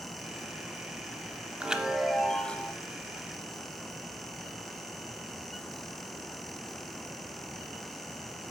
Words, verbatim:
(no speech)